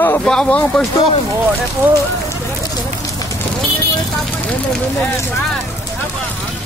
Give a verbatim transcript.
Bawang apa itu?